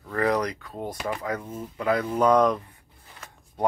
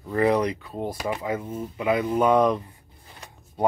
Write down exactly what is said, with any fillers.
really cool stuff. I but I love